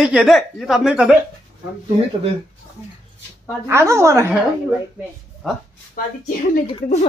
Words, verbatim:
Iya deh, iya tadi tadi. Tumi tadi. Ano mana? Hah? Pati cian gitu.